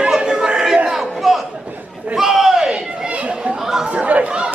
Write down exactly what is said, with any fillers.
Come on. Five!